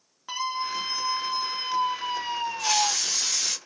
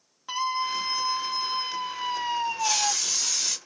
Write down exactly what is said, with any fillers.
(no speech)